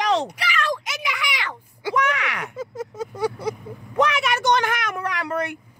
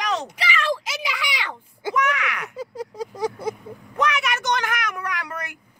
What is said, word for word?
Go! Go in the house! Why? Why I gotta go in the house, Mariah Marie?